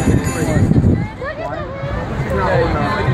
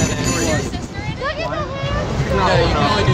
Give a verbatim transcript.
No, no.